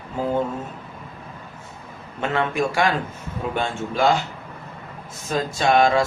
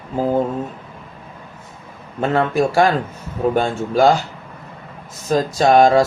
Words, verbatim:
menampilkan perubahan jumlah secara